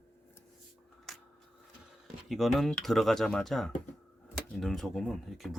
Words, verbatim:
이거는 들어가자마자 이 눈소금은 이렇게 물